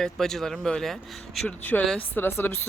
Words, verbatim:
Evet bacılarım böyle. Şurada şöyle sıra sıra bir sürü